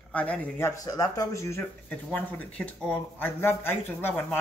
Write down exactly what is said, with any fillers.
and anything. You have leftovers, use it. It's wonderful. The kids all, I loved, I used to love when my